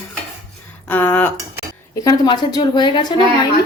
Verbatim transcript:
এখানে তো মাছের ঝোল হয়ে গেছে না? হয়নি?